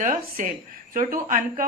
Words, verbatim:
the cell. So to uncover